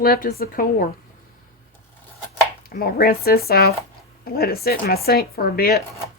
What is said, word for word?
left is the core. I'm going to rinse this off and let it sit in my sink for a bit.